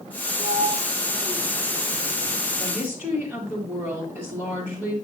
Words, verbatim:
The history of the world is largely